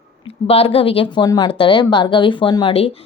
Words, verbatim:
ಭಾರ್ಗವಿಗೆ phone ಮಾಡ್ತಾಳೆ. Bhargavi phone ಮಾಡಿ